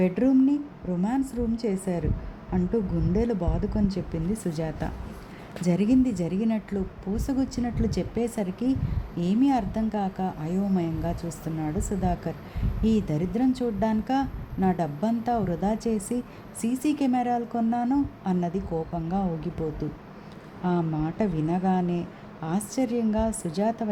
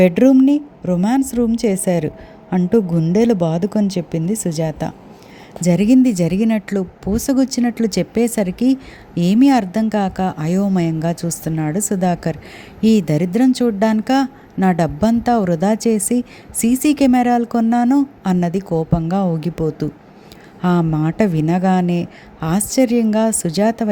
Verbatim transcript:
బెడ్రూమ్ని romance room చేశారు అంటూ గుండెలు బాదుకొని చెప్పింది సుజాత. జరిగింది జరిగినట్లు పూసగుచ్చినట్లు చెప్పేసరికి ఏమీ అర్థం కాక అయోమయంగా చూస్తున్నాడు సుధాకర్. ఈ దరిద్రం చూడ్డానిక నా డబ్బంతా వృధా చేసి సీసీ కెమెరాలు కొన్నాను అన్నది కోపంగా ఊగిపోతూ. ఆ మాట వినగానే ఆశ్చర్యంగా సుజాత